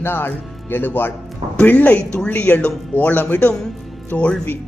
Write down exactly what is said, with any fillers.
நாள் எழுவாள். பிள்ளை துள்ளி எழும் ஓலமிடும் தோல்வி